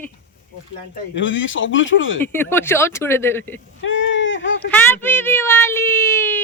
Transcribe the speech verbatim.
ও প্ল্যানটাই এদিকে সবগুলো ছুড়বে ও সব ছুড়ে দেবে হ্যাপি দিওয়ালি।